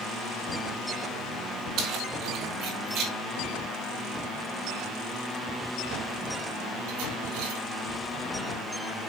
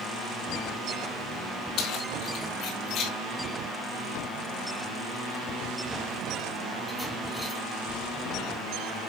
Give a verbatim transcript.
(no speech)